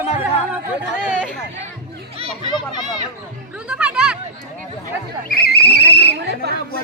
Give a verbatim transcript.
Belum tuh padat.